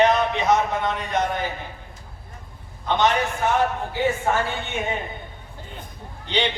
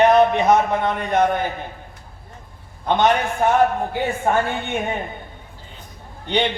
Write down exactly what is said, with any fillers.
नया बिहार बनाने जा रहे हैं। हमारे साथ मुकेश सहनी जी हैं। ये